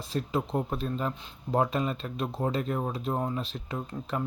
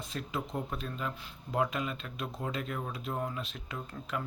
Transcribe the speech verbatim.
ಸಿಟ್ಟು ಕೋಪದಿಂದ ಬಾಟಲ್ನ ತೆಗೆದು ಗೋಡೆಗೆ ಹೊಡೆದು ಅವನ ಸಿಟ್ಟು ಕಮ್ಮಿ